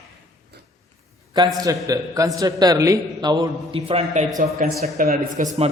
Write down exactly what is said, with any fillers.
Constructor constructor ಅಲ್ಲಿ ನಾವು different types of constructor ನ ಡಿಸ್ಕಸ್ ಮಾಡ್ತೀವಿ.